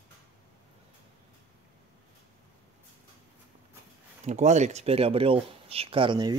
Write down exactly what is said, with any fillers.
Квадрик теперь обрел шикарный вид.